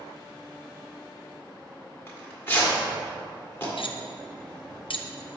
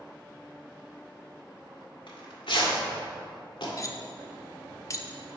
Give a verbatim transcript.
(no speech)